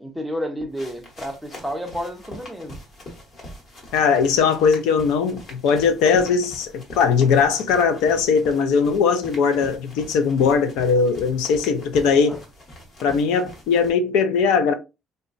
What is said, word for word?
interior ali de prato principal e a borda da sobremesa. Cara, isso é uma coisa que eu não... Pode até, às vezes... Claro, de graça o cara até aceita, mas eu não gosto de borda, de pizza com borda, cara. Eu, eu não sei se... Porque daí, pra mim, ia, ia meio que perder a graça